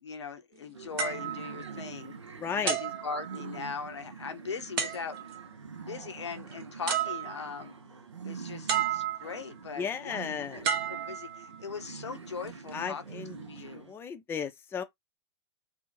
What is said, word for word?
you know, enjoy and do your thing. I Right. do gardening now, and I I'm busy without busy and and talking, um, it's just it's great, but yeah, I'm just so Yes. busy. It was so joyful I've talking to you. enjoyed this so